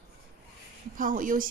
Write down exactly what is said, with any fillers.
你看我又